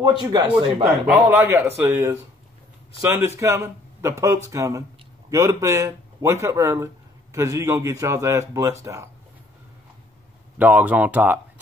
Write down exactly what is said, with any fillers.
What you got to what say you about think, it? All I got to say is Sunday's coming. The Pope's coming. Go to bed. Wake up early because you're going to get y'all's ass blessed out. Dogs on top.